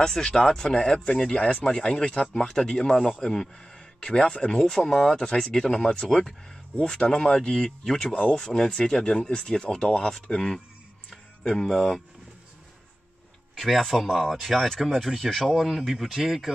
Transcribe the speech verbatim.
erste Start von der App, wenn ihr die erstmal die eingerichtet habt, macht er die immer noch im Quer, im Hochformat. Das heißt, ihr geht dann nochmal zurück, ruft dann nochmal die YouTube auf und dann seht ihr, dann ist die jetzt auch dauerhaft im, im äh, Querformat. Ja, jetzt können wir natürlich hier schauen, Bibliothek,